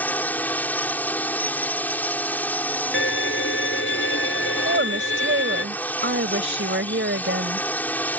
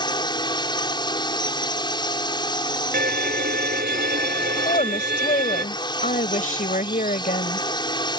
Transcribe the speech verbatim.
Poor Miss Taylor. I wish she were here again.